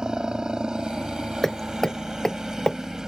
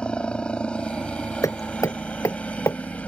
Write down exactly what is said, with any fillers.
(no speech)